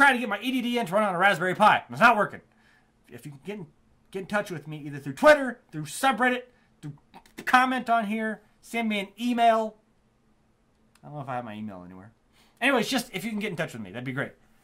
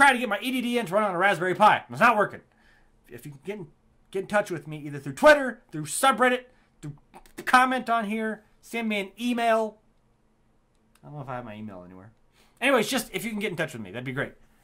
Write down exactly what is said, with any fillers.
trying to get my E D D N to run on a Raspberry Pi. It's not working. If you can get in, get in touch with me either through Twitter, through subreddit, through comment on here, send me an email. I don't know if I have my email anywhere. Anyways, just if you can get in touch with me, that'd be great.